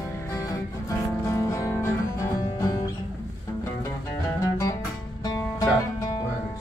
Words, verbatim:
(no speech)